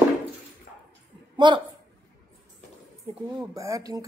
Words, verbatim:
मारो। Bat Inca